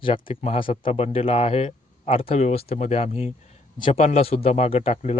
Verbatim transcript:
जागतिक महासत्ता बनलेला आहे. अर्थव्यवस्थेमध्ये आम्ही जपानला सुद्धा मागं टाकलेलं